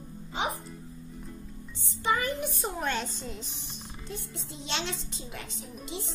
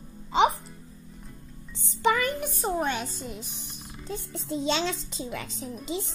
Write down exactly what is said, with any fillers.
of Spinosaurus. This is the youngest T-Rex, and this